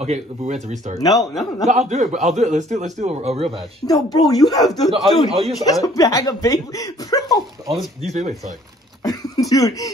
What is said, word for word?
Okay, but we have to restart. No, no, no. No, I'll do it. But I'll do it. Let's do. Let's do a, a real match. No, bro, you have to. No, I'll, dude, I'll use a bag of Beyblade, bro. All this, these Beyblades suck. Dude.